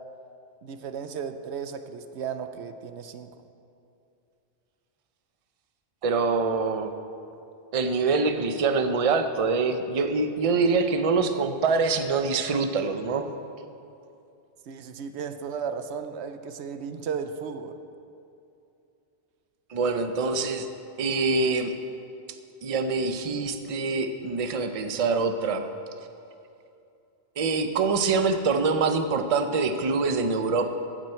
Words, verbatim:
diferencia de tres a Cristiano que tiene cinco. Pero el nivel de Cristiano es muy alto, ¿eh? Yo, yo diría que no los compares y no disfrútalos, ¿no? Sí, sí, sí, tienes toda la razón. Hay que ser hincha del fútbol. Bueno, entonces, eh, ya me dijiste, déjame pensar otra. Eh, ¿cómo se llama el torneo más importante de clubes en Europa?